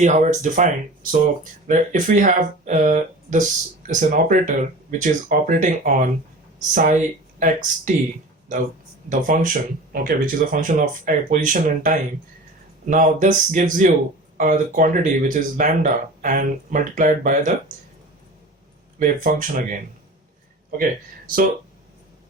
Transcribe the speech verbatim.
how it's defined. So if we have uh, this is an operator which is operating on psi xt, the, the function, okay, which is a function of a position and time. Now this gives you uh, the quantity which is lambda and multiplied by the wave function again. Okay, so